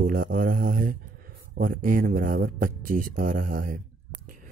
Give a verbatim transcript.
सोलह आ रहा है और एन बराबर पच्चीस आ रहा है।